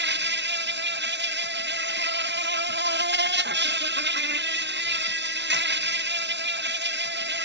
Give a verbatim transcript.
(no speech)